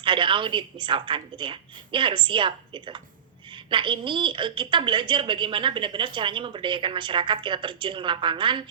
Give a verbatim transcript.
ada audit misalkan gitu ya, dia harus siap gitu. Nah ini kita belajar bagaimana benar-benar caranya memberdayakan masyarakat, kita terjun ke lapangan,